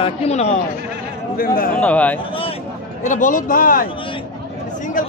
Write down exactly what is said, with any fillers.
কি মনে হয় ভাই এটা বলদ ভাই সিঙ্গেল